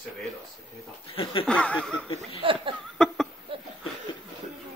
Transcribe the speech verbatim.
Severo, severo.